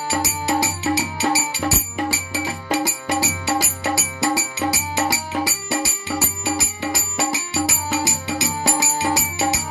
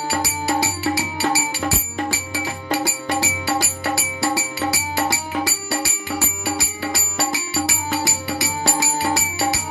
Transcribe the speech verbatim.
(no speech)